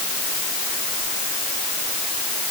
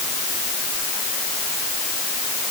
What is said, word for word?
(no speech)